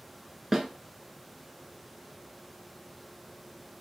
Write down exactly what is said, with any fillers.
(no speech)